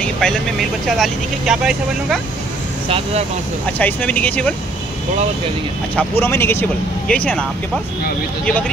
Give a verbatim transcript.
ये पायलन में मेल बच्चा डाली दिखे, क्या प्राइस है बल्लों का? सात हज़ार पाँच सौ। अच्छा, इसमें भी निगेशिएबल? थोड़ा बहुत कर देंगे। अच्छा, पूरा में निगेशिएबल, यही है ना आपके पास? हाँ, ये बकरी